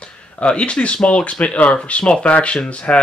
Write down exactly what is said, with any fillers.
Uh, each of these small, exp uh, small factions had